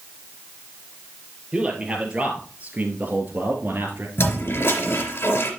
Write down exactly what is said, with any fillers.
Do let me have a drop, screamed the whole twelve, one after another.